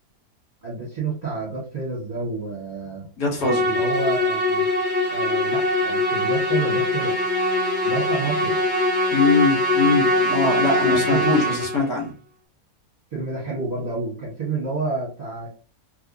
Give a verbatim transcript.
الباتشينو بتاع جاد فيلز ده و... جاد فازر. واللي هو آه، آه، لا مش الجاد فيلز، جاد فيلز اللي هو بتاع مافيا. امم امم اه لا، انا ما سمعتوش بس سمعت عنه. الفيلم ده حلو برضه أوي، وكان فيلم اللي هو بتاع